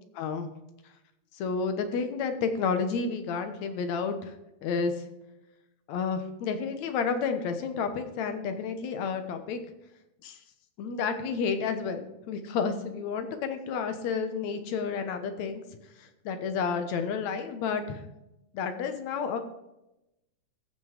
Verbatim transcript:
Um, so the thing that technology we can't live without is uh, definitely one of the interesting topics, and definitely a topic that we hate as well, because we want to connect to ourselves, nature, and other things. That is our general life, but that is now a